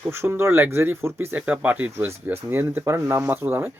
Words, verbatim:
খুব সুন্দর luxury four piece একটা পার্টি ড্রেস ভিউয়ার্স, নিয়ে নিতে পারেন নাম মাত্র দামে।